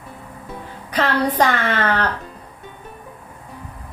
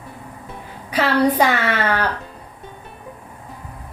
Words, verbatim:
คำสาป